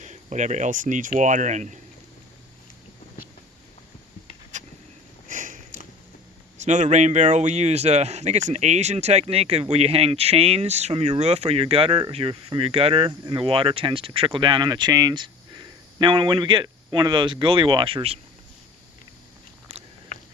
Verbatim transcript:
whatever else needs watering. It's another rain barrel. We use, uh, I think it's an Asian technique where you hang chains from your roof or your gutter, or your, from your gutter, and the water tends to trickle down on the chains. Now when, when we get one of those gully washers,